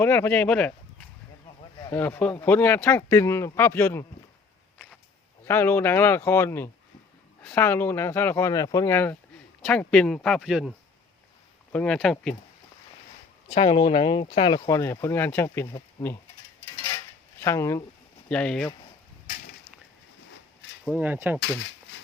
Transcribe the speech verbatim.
ผลงานพญาเบิดเลยผลงานช่างตินภาพยนตร์สร้างโรงหนังละครนี่สร้างโรงหนังสร้างละครน่ะผลงานช่างปิ่นภาพยนตร์ผลงานช่างปิ่นช่างโรงหนังสร้างละครเนี่ยผลงานช่างปิ่นครับนี่ช่างใหญ่ครับผลงานช่างปิ่น